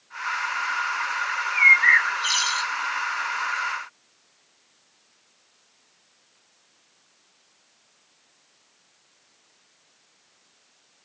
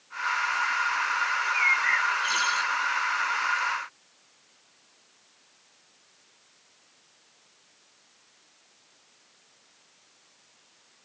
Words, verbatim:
(no speech)